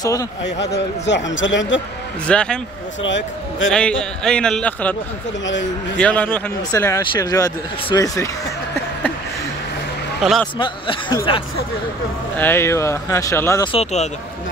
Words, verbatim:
صوته؟ اي هذا زاحم، نصلي عنده؟ زاحم؟ وش رايك؟ غير أي اين الاقرب؟ نروح نسلم على يلا نروح نسلم على الشيخ جواد السويسري. خلاص ما ايوه ما شاء الله هذا صوته هذا.